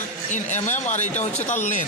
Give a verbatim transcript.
In M M R এটা হচ্ছে তার লেন্থ।